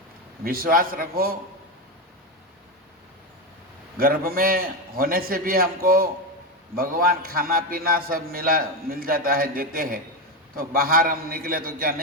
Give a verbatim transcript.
विश्वास रखो, गर्भ में होने से भी हमको भगवान खाना पीना सब मिला मिल जाता है, देते हैं, तो बाहर हम निकले तो क्या नहीं